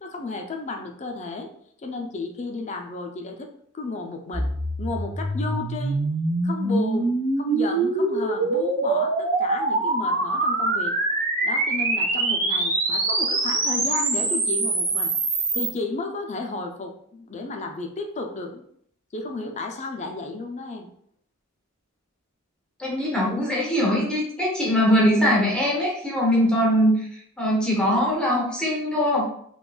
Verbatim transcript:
nó không hề cân bằng được cơ thể. Cho nên chị khi đi làm rồi chị lại thích cứ ngồi một mình, ngồi một cách vô tri, không buồn, không giận, không hờn, buông bỏ tất cả những cái mệt mỏi trong công việc đó. Cho nên là trong một ngày phải có một cái khoảng thời gian để cho chị ngồi một mình thì chị mới có thể hồi phục để mà làm việc tiếp tục được. Chị không hiểu tại sao lại vậy luôn đó em. Em nghĩ nó cũng dễ hiểu ấy, cái cách chị mà vừa lý giải với em ấy, khi mà mình còn uh, chỉ có là học sinh thôi,